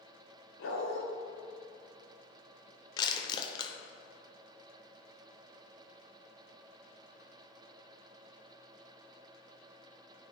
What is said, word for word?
(no speech)